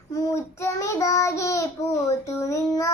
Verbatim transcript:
മുറ്റമിതാകെ പൂത്തു നിന്ന